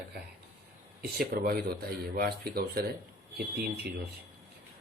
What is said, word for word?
रखा है, इससे प्रभावित होता है। ये वास्तविक अवसर है ये तीन चीज़ों से।